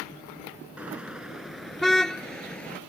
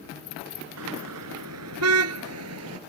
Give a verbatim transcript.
(no speech)